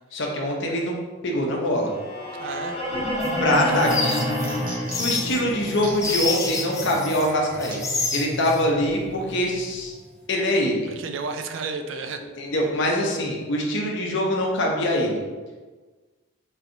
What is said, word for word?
Só que ontem ele não pegou na bola. Ah, é? Pra, o estilo de jogo de ontem não cabia ao Arrascaeta. Ele tava ali porque ele é ele. Porque ele é o Arrascaeta. Entendeu? Mas assim, o estilo de jogo não cabia a ele.